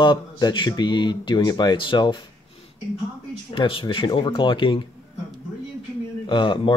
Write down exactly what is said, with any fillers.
up, that should be doing it by itself. I have sufficient overclocking. Uh,